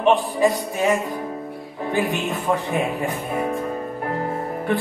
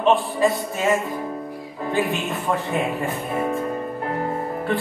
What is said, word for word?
oss et sted vil vi få sjelefred.